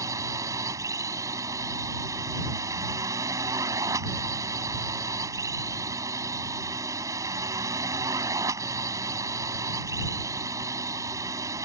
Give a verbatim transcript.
(no speech)